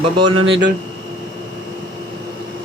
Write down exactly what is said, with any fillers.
Babaw na ni Idol.